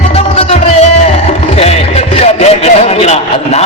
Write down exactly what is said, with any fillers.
அது